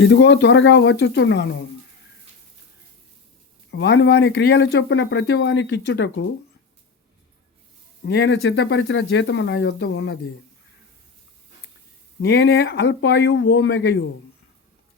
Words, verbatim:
ఇదిగో త్వరగా వచ్చుచున్నాను. వాని వాని క్రియల చొప్పున ప్రతి వానికి ఇచ్చుటకు నేను సిద్ధపరిచిన జీతము నా యొద్ద ఉన్నది. నేనే అల్పాయు ఓమెగయు,